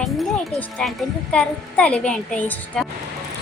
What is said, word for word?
ഭയങ്കരമായിട്ട് ഇഷ്ടമാണ്. എനിക്ക് കറുത്ത അലുവയാണ് കേട്ടോ ഇഷ്ടം.